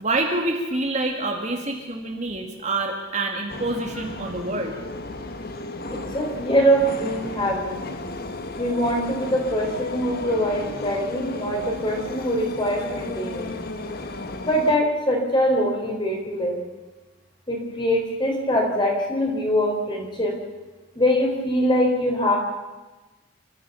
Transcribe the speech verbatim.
Why do we feel like our basic human needs are an imposition on the world? It's a fear of being happy. We want to be the person who provides value, not the person who requires maintenance. But that's such a lonely way to live. It creates this transactional view of friendship where you feel like you have